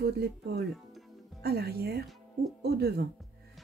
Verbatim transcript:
de l'épaule à l'arrière ou au devant.